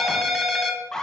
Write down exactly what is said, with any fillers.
(no speech)